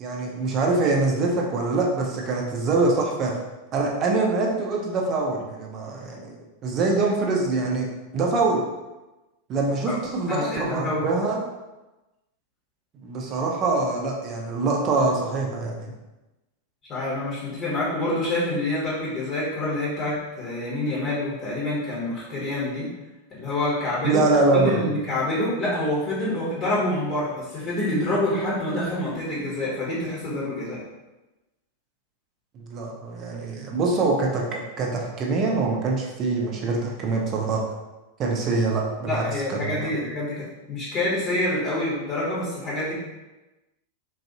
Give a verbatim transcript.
يعني مش عارف هي نزلت لك ولا لا، بس كانت الزاويه صح فعلا. انا انا لعبت قلت ده فاول يا جماعه، يعني ازاي دومفريز يعني ده فاول. لما شفت لا اللقطه هي فاول. بعدها بصراحه لا، يعني اللقطه صحيحه يعني. مش عارف، انا مش متفق معاك، وبرضه شايف ان هي ضربة جزاء. الكرة اللي هي بتاعت آه، يمين يامال، وتقريبا كان مختريان دي، اللي هو كعبله لا لا لا لا. فضل كعبله. لا هو فضل، هو ضربه من بره، بس فضل يضربه لحد ما دخل منطقة الجزاء، فدي بتتحسب ضربة جزاء. لا يعني بص، هو كتك... كتحكيميا هو ما كانش فيه مشاكل تحكيمية بصراحة كارثية، لا لا بالعكس هي الحاجات كان. دي الحاجات دي كانت مش كارثية للأوي للدرجة، بس الحاجات دي